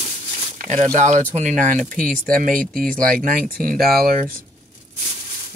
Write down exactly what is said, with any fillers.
at a dollar twenty-nine a piece. That made these like nineteen dollars.